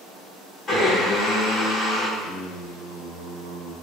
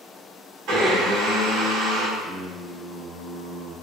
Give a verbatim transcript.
(no speech)